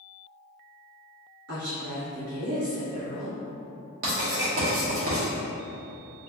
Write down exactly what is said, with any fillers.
I should rather think it is, said the Earl.